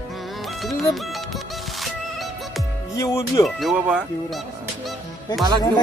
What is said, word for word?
येऊ बिओ येऊ बाबा मला